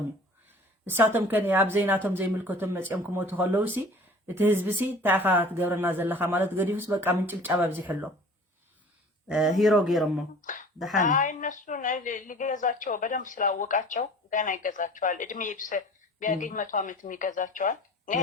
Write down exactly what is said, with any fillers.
እሳቶም ከነ ኣብ ዘይናቶም ዘይምልከቶም መጽኦም ክሞቱ ከለውሲ እቲ ህዝብሲ ታኻ ትገብረና ዘለኻ ማለት ገዲፍስ በቃ ምን ጭብጫባ ብዚሕሎ ሂሮ ገይረሞ ደሓን አይ እነሱ ሊገዛቸው በደም ስላወቃቸው ገና ይገዛቸዋል እድሜ ይብሰ ቢያገኝ መቶ ዓመት የሚገዛቸዋል